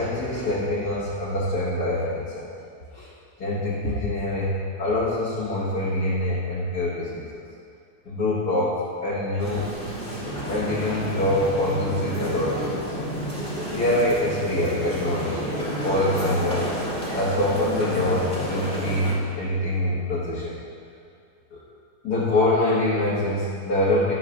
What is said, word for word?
Science is helping us understand life itself. Genetic engineering allows us to modify D N A and cure diseases, improve crops, and new and even cure organs in laboratories. A I S P technology, for example, has opened the door to gene editing with precision. The gold nineteen vaccines developed